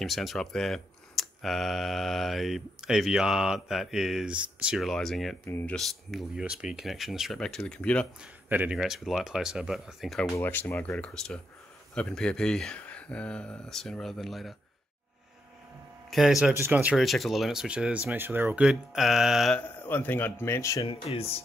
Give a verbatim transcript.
sensor up there, uh, A V R that is serializing it, and just a little U S B connection straight back to the computer. That integrates with Lightplacer, but I think I will actually migrate across to OpenPAP uh, sooner rather than later. Okay, so I've just gone through, checked all the limit switches, make sure they're all good. Uh, one thing I'd mention is